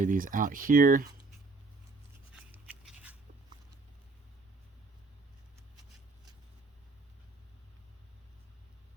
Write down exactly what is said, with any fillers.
these out here.